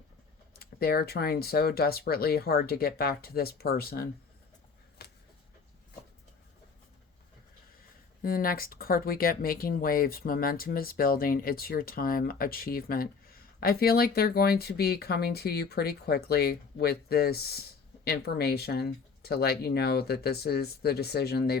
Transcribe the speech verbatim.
They're trying so desperately hard to get back to this person. And the next card we get, making waves. Momentum is building. It's your time. Achievement. I feel like they're going to be coming to you pretty quickly with this information to let you know that this is the decision they've